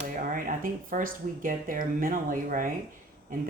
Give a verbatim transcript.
All right, I think first we get there mentally, right? And